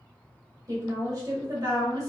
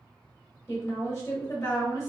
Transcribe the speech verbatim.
He acknowledged it with a bow and a